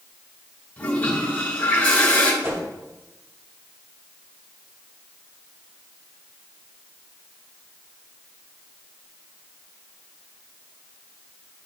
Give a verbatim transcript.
(no speech)